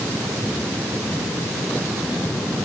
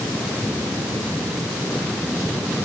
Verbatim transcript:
(no speech)